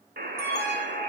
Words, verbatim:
(no speech)